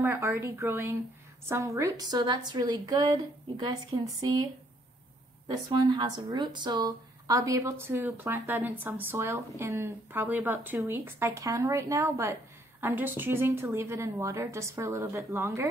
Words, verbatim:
We're already growing some root, so that's really good. You guys can see this one has a root, so I'll be able to plant that in some soil in probably about two weeks. I can right now, but I'm just choosing to leave it in water just for a little bit longer.